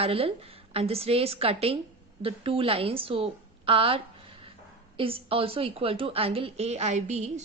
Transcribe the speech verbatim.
parallel and this ray is cutting the two lines, so R is also equal to angle A I B.